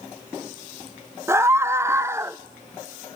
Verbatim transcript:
(no speech)